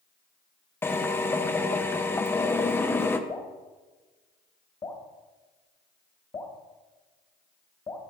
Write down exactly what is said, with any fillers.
(no speech)